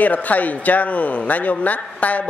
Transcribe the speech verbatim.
thầy chẳng na nhôm nát tai